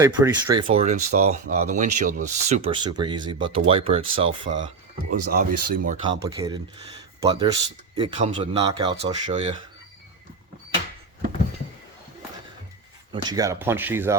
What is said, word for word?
A pretty straightforward install. Uh, the windshield was super, super easy, but the wiper itself uh, was obviously more complicated. But there's, it comes with knockouts. I'll show you. But you got to punch these out.